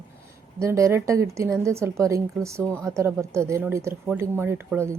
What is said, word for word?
ಇದನ್ನು ಡೈರೆಕ್ಟಾಗಿ ಇಡ್ತೀನಿ ಅಂದರೆ ಸ್ವಲ್ಪ ರಿಂಕಲ್ಸು ಆ ಥರ ಬರ್ತದೆ ನೋಡಿ. ಈ ಥರ ಫೋಲ್ಡಿಂಗ್ ಮಾಡಿ ಇಟ್ಕೊಳ್ಳೋದ್ರಿಂದ